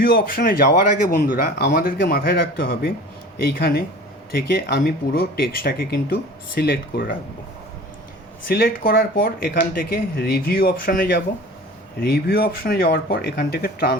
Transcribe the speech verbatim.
View অপশানে যাওয়ার আগে বন্ধুরা আমাদেরকে মাথায় রাখতে হবে এইখানে থেকে আমি পুরো টেক্সটটাকে কিন্তু সিলেক্ট করে রাখব। সিলেক্ট করার পর এখান থেকে রিভিউ অপশানে যাব। রিভিউ অপশানে যাওয়ার পর এখান থেকে ট্রান্স